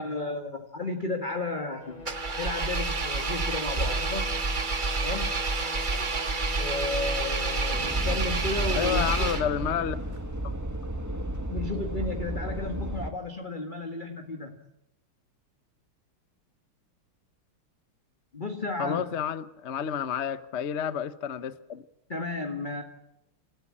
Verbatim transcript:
آه، علي كده تعالى نلعب لعبة الفوازير كده مع بعض. تمام. ونتكلم ايوه يا عم، كده بدل الملل. ونشوف الدنيا كده. تعالى كده نفك مع بعض الشبه الملل اللي احنا فيه ده. بص يا خلاص علي. يا معلم، يا معلم انا معاك في اي لعبه، قشطه انا دايس. تمام.